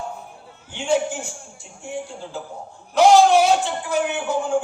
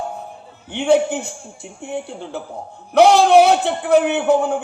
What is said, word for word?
ಇದಕ್ಕೆ ಇಷ್ಟು ಚಿಂತೆ ಏಕೆ ದೊಡ್ಡಪ್ಪ? ನಾನು ಆ ಚಕ್ರ ವ್ಯೂಹವನ್ನು